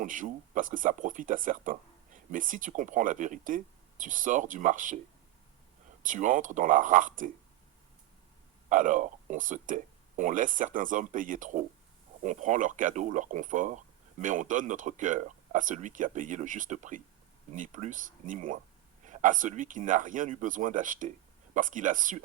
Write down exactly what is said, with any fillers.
joue parce que ça profite à certains. Mais si tu comprends la vérité, tu sors du marché. Tu entres dans la rareté. Alors, on se tait. On laisse certains hommes payer trop. On prend leurs cadeaux, leur confort, mais on donne notre cœur à celui qui a payé le juste prix. Ni plus, ni moins. À celui qui n'a rien eu besoin d'acheter, parce qu'il a su